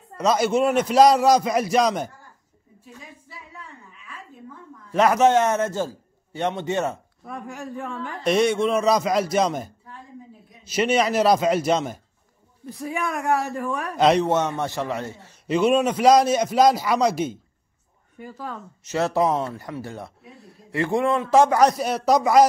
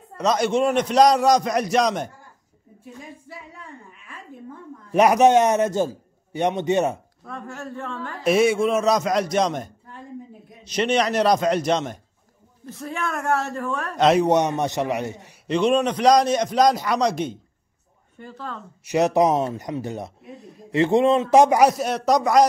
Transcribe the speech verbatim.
يقولون فلان رافع الجامع. انت ليش زعلانه؟ عادي ماما. لحظه يا رجل يا مديره. رافع الجامع؟ اي يقولون رافع الجامع. شنو يعني رافع الجامع؟ بالسياره قاعد هو؟ ايوه ما شاء الله عليك. يقولون فلان فلان حمقي. شيطان. شيطان الحمد لله. يقولون طبعه طبعه